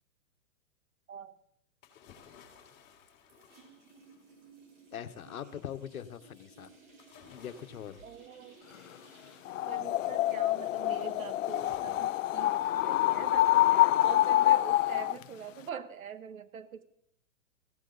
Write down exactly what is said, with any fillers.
ऐसा आप बताओ कुछ ऐसा फनी सा या कुछ और। फनी सा क्या मतलब मेरे साथ तो ऐसा कुछ है और फिर मैं उस टाइम में थोड़ा बहुत ऐसा मतलब कुछ